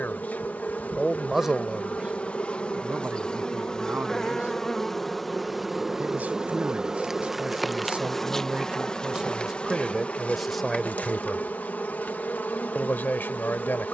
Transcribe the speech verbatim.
Old muzzle loaders. Nobody nowadays. Actually, some ill-natured person has printed it in a society paper. Civilization are identical.